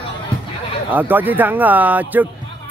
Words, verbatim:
À, coi chiến thắng uh, trước